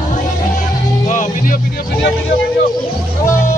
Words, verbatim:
Video, video, video, video, video.